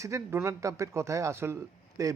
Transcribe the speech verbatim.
president Donald ট্রাম্পের কথায় আসলে